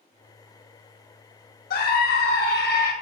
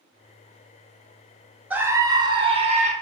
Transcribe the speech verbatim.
(no speech)